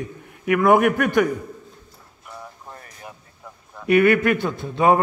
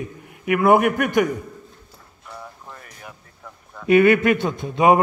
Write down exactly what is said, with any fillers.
I mnogi pitaju. Tako je, ja pitam. I vi pitate, dobro.